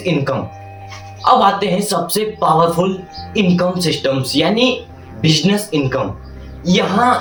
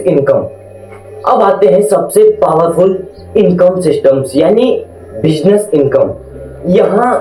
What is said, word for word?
Income. अब आते हैं सबसे पावरफुल इनकम सिस्टम्स यानी बिजनेस इनकम। यहाँ